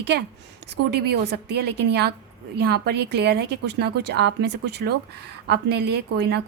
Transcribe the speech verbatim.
ठीक है, स्कूटी भी हो सकती है, लेकिन यहाँ यहाँ पर ये क्लियर है कि कुछ ना कुछ आप में से कुछ लोग अपने लिए कोई ना